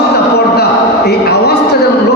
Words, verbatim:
পর্দা, এই আওয়াজটা যেন